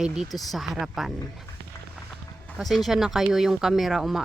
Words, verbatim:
dito sa harapan. Pasensya na kayo, yung camera uma